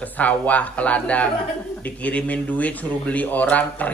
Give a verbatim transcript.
ke sawah ke ladang, dikirimin duit suruh beli orang.